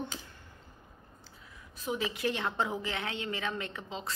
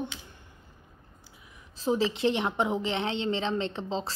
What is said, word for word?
सो देखिए यहाँ पर हो गया है ये मेरा मेकअप बॉक्स